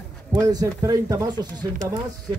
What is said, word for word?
Pueden ser treinta más o sesenta más.